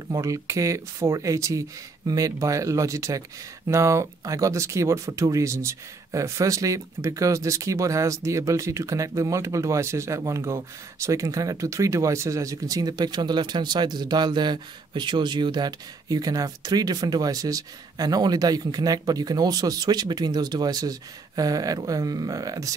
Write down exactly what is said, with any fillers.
model K four eighty made by Logitech. Now, I got this keyboard for two reasons. Uh, firstly, because this keyboard has the ability to connect with multiple devices at one go. So you can connect it to three devices. As you can see in the picture on the left hand side, there's a dial there which shows you that you can have three different devices, and not only that you can connect, but you can also switch between those devices uh, at, um, at the same